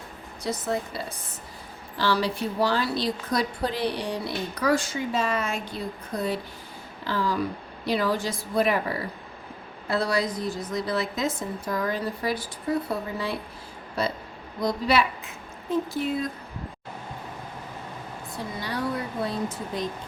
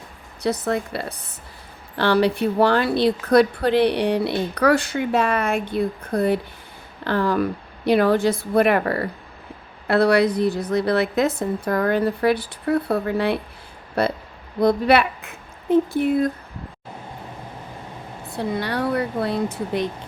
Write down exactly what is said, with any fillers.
just like this. Um, if you want, you could put it in a grocery bag. You could, um, you know, just whatever. Otherwise, you just leave it like this and throw her in the fridge to proof overnight. But we'll be back. Thank you. So now we're going to bake